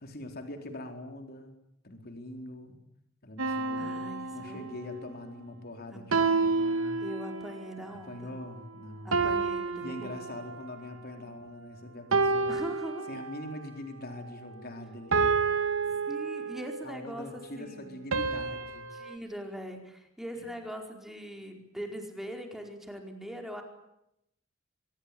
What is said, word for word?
Assim, eu sabia quebrar onda, tranquilinho. Ela me ensinou. Ai, Não sim. cheguei a tomar nenhuma porrada de onda lá. Eu apanhei da onda. Apanhou? Não. Apanhei, me E é derrubou. engraçado quando alguém apanha da onda, né? Você vê a pessoa sem a mínima dignidade jogada ali. Sim, e esse A onda negócio tira sua assim, dignidade. tira, velho. E esse negócio de deles verem que a gente era mineiro, eu